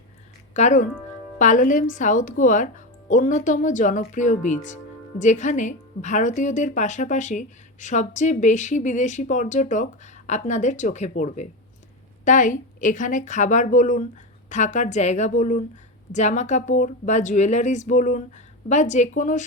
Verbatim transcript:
কারণ পালোলেম সাউথ গোয়ার অন্যতম জনপ্রিয় বিচ, যেখানে ভারতীয়দের পাশাপাশি সবচেয়ে বেশি বিদেশি পর্যটক আপনাদের চোখে পড়বে। তাই এখানে খাবার বলুন, থাকার জায়গা বলুন, জামা কাপড় বা জুয়েলারিস বলুন বা যে কোনো